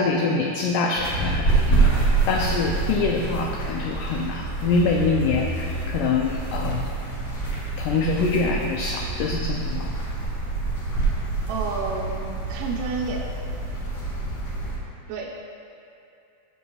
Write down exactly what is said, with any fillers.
也就年轻大学看，但是毕业的话可能就很难，因为每一年可能呃同学会越来越少，这是真的吗？呃，看专业，对。